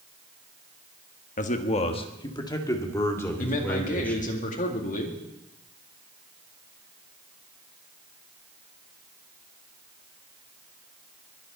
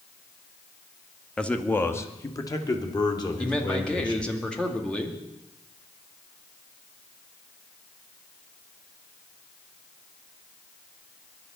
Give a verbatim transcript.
As it was, he protected the birds on He his meant by gaze plantation. imperturbably.